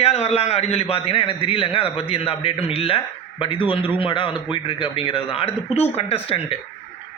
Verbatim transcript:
யார் வரலாங்க அப்படின்னு சொல்லி பார்த்தீங்கன்னா எனக்கு தெரியலங்க, அதை பற்றி எந்த அப்டேட்டும் இல்லை. பட் இது வந்து ரூமர்டாக வந்து போயிட்டுருக்கு அப்படிங்கிறது தான். அடுத்து புது கண்டஸ்டன்ட்டு